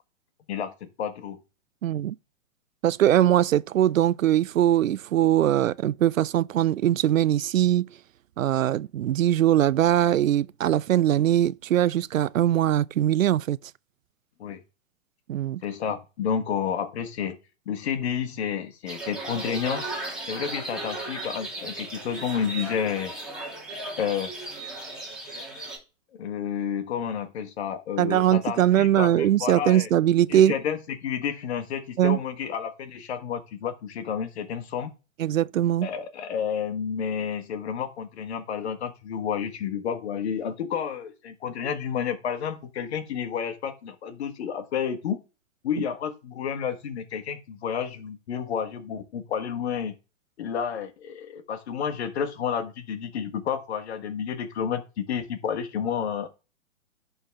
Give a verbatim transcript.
Il accepte pas trop. Mmh. Parce qu'un mois, c'est trop, donc heu, il faut il faut, heu, un peu façon prendre une semaine ici, heu, dix jours là-bas et à la fin de l'année, tu as jusqu'à un mois à accumuler, en fait. Oui, Mmh. c'est ça. Donc heu, après c'est le C D I, c'est c'est c'est contraignant. C'est vrai que ça t'assure en en quelque sorte comme on disait, heu heu, comment on appelle ça? Ça Heu, ça garantit quand t'assure même, quand heu, même, une voilà, certaine heu, une stabilité. certaine sécurité financière. Tu sais au Ouais, moins qu'à la fin de chaque mois, tu dois toucher quand même une certaine somme. Heu exactement. heu, mais c'est vraiment contraignant. Par exemple, quand tu veux voyager, tu ne veux pas voyager. En tout cas, heu, c'est contraignant d'une manière. Par exemple, pour quelqu'un qui ne voyage pas, qui n'a pas d'autres choses à faire et tout, oui, il y a pas de problème là-dessus, mais quelqu'un qui voyage, veut voyager beaucoup pour aller loin et là, heu, parce que moi, j'ai très souvent l'habitude de dire que je ne peux pas voyager à des milliers de kilomètres, quitter ici pour aller chez moi,